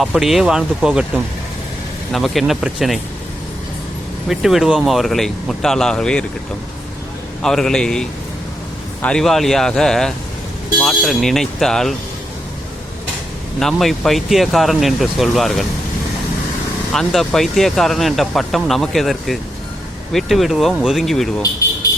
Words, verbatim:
அப்படியே வாழ்ந்து போகட்டும், நமக்கு என்ன பிரச்சனை, விட்டு விடுவோம் அவர்களை, முட்டாளாகவே இருக்கட்டும். அவர்களை அறிவாளியாக மாற்ற நினைத்தால் நம்மை பைத்தியக்காரன் என்று சொல்வார்கள். அந்த பைத்தியக்காரன் என்ற பட்டம் நமக்கு எதற்கு? விட்டு விடுவோம், ஒதுங்கி விடுவோம்.